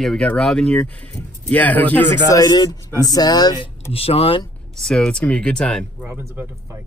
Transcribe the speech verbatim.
Yeah, we got Robin here. Yeah, he's excited. And Sav, and Sean. So it's gonna be a good time. Robin's about to fight.